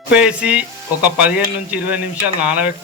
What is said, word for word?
ఉప్పు వేసి ఒక పదిహేను నుంచి ఇరవై నిమిషాలు నానబెట్టు.